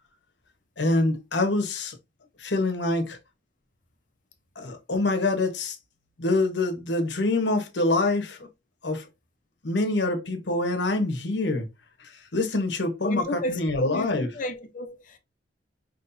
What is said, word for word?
And I was feeling like, uh, oh my god, it's the, the the dream of the life of many other people, and I'm here listening to Paul E você McCartney sentiu isso live. também, tipo